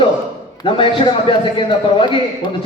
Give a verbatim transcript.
ನಮ್ಮ ಯಕ್ಷಗಾನ ಅಭ್ಯಾಸ ಕೇಂದ್ರ ಪರವಾಗಿ ಒಂದು